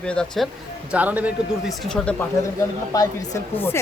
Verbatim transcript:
পেয়ে যাচ্ছেন। যারা নেবেন একটু দ্রুত স্ক্রিনশটে পাঠিয়ে দেবেন, কারণ এগুলো পাইকারি সেল খুব হচ্ছে।